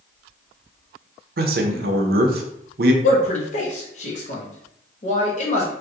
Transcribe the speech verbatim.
Pressing our mirth, we Learn pretty face, she exclaimed. Why, it must